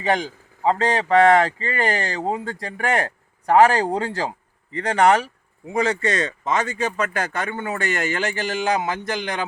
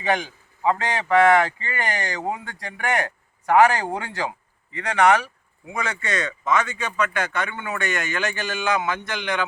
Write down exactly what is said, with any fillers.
அப்படியே ப கீழே ஊழ்ந்து சென்று சாறை உறிஞ்சும். இதனால் உங்களுக்கு பாதிக்கப்பட்ட கரும்பினுடைய இலைகள் எல்லாம் மஞ்சள் நிறம்